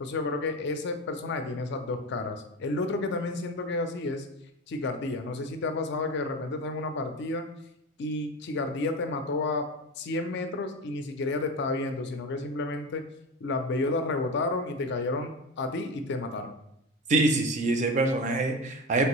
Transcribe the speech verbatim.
Entonces yo creo que ese personaje tiene esas dos caras. El otro que también siento que es así es Chicardía. No sé si te ha pasado que de repente estás en una partida y Chicardía te mató a cien metros y ni siquiera te estaba viendo, sino que simplemente las bellotas rebotaron y te cayeron a ti y te mataron. Sí, sí, sí, ese personaje. A mí